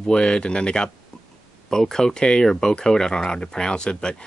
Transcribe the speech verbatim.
wood, and then they got Bocote or Bocote, I don't know how to pronounce it, but